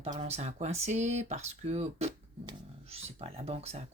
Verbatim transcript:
Parlant, ça a coincé parce que, pff, je sais pas, la banque, ça a